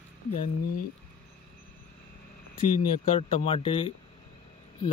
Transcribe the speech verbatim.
यांनी तीन एकर टमाटे